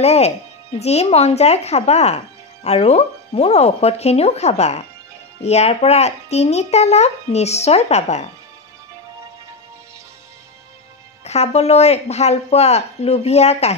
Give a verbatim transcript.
যি মন যায় খাবা আৰু মোৰ ঔষধখিনিও খাবা। ইয়াৰ পৰা তিনিটা লাভ নিশ্চয় পাবা। খাবলৈ ভাল পোৱা লোভিয়া কাহিনী।